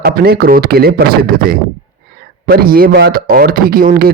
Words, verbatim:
अपने क्रोध के लिए प्रसिद्ध थे, पर ये बात और थी कि उनके